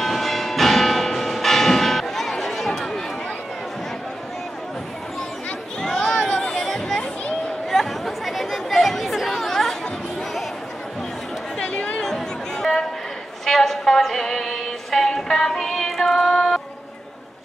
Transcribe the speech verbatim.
Si os ponéis en camino